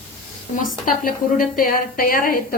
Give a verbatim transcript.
मस्त आपल्या कुरड्या तयार तयार आहेत.